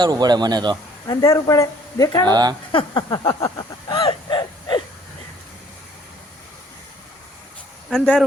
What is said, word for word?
અંધારું પડે મને તો. અંધારું પડે દેખાડો. અંધારું